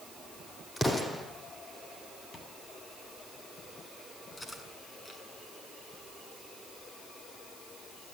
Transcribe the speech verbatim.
(no speech)